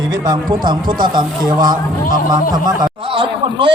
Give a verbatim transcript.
ชีวิตตังพุทธังพุทธกังเกวะธรรมังธรรมกัง